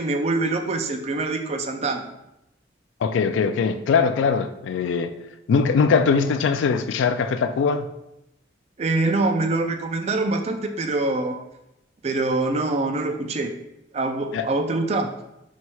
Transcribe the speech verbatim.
Me vuelve loco es el primer disco de Santana. Ok, ok, ok. Claro, claro. Eh, ¿nunca, ¿Nunca tuviste chance de escuchar Café Tacuba? Eh, no, me lo recomendaron bastante, pero, pero no, no lo escuché. ¿A, ¿A vos te gusta?